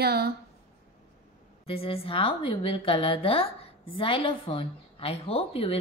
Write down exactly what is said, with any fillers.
Here. This is how we will color the xylophone. I hope you will